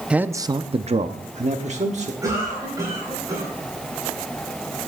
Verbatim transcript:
Had sought the draw, and after some sort